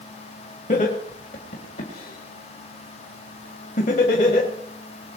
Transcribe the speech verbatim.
(no speech)